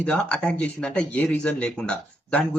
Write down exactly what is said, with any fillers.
మీద అటాక్ చేసిందంటే ఏ రీజన్ లేకుండా దాని